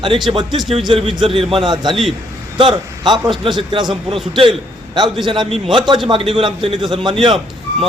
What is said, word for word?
आणि एकशे बत्तीस केवी जर वीज जर निर्माण झाली तर हा प्रश्न शेतकऱ्यांना संपूर्ण सुटेल. या उद्देशाने आम्ही महत्त्वाची मागणी घेऊन आमचे नेते सन्माननीय